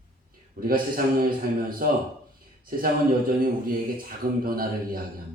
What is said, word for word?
우리가 세상을 살면서 세상은 여전히 우리에게 작은 변화를 이야기합니다.